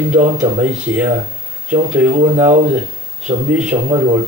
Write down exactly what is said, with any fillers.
Đón tầm ấy xìa, trong tuổi ôn áo rồi, xong biết xong mất rồi.